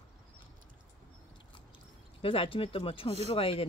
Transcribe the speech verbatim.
그래서 아침에 또 뭐 청주로 가야 되나